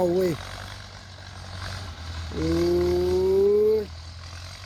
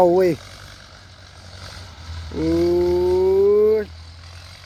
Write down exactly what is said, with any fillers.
โอ้ย